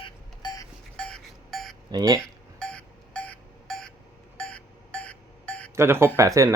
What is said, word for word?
อย่างนี้ก็จะครบแปดเส้น